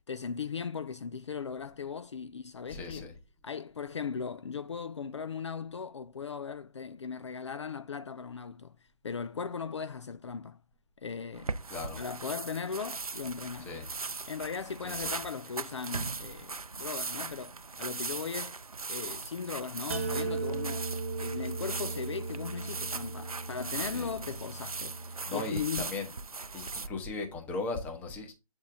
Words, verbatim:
te sentís bien porque sentís que lo lograste vos y, y sabés Sí, sí. que hay, por ejemplo, yo puedo comprarme un auto o puedo haber te- que me regalaran la plata para un auto, pero el cuerpo no podés hacer trampa. Eh, Claro. para poder tenerlo, lo entrenás. Sí, En realidad sí pueden sí, hacer sí. trampa los que usan eh, drogas, ¿no? Pero a lo que yo voy es eh, sin drogas, ¿no? Sabiendo que vos no, en el cuerpo se ve que vos no hiciste trampa. Para tenerlo te esforzaste. No, y Y también, inclusive con drogas, aún así,